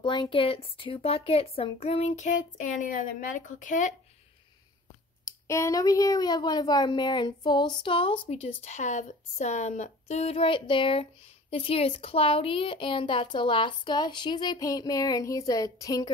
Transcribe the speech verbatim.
blankets, two buckets, some grooming kits, and another medical kit. And over here we have one of our mare and foal stalls. We just have some food right there. This here is Cloudy, and that's Alaska. She's a paint mare, and he's a tinker.